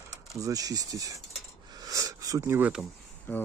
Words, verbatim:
зачистить. Суть не в этом.